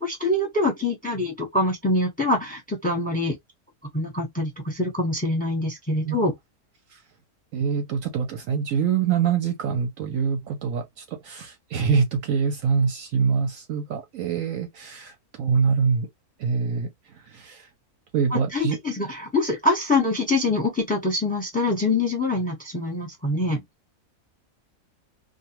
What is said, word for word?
ま、人によっては聞いたりとか、ま、人によってはちょっとあんまり危なかったりとかするかもしれないんですけれど。ええと、ちょっと待ってくださいね。じゅうななじかんということは、ちょっと、ええと、計算しますが、ええ、どうなるんええ、例えま、ば、じゅ大変ですが、もし朝のしちじに起きたとしましたら、じゅうにじぐらいになってしまいますかね？